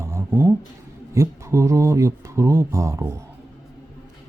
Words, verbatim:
하고 옆으로 옆으로 바로